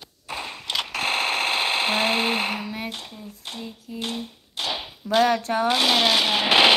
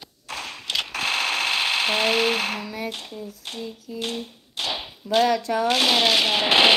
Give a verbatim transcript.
भाई हमें किसी की भाई अच्छा हुआ मेरा कैरेक्टर